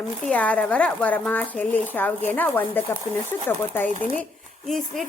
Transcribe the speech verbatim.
M T R ಅವರ ವರಮಹಾಶೈಲಿ ಶಾವಿಗೆನ ಒಂದು ಕಪ್ಪಿನಷ್ಟು ತಗೋತಾ ಇದ್ದೀನಿ. ಈ ಸ್ವೀಟ್